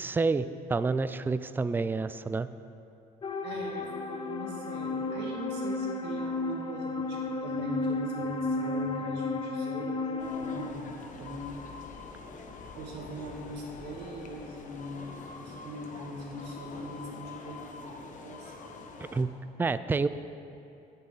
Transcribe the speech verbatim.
Sei, tá na Netflix também essa, né? É, essa aqui tá na série. Aí não sei se tem alguma coisa do tipo também que eles pensaram atrás de um tesouro que não estavam encontrando. Eu só vi alguns trailers e os comentários dos fãs, então tipo, eu fiquei assim. É, tem